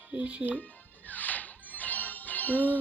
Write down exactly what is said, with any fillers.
Easy.